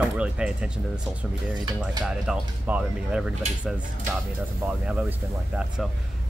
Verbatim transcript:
I don't really pay attention to the social media or anything like that. It don't bother me. Whatever anybody says about me, it doesn't bother me. I've always been like that. So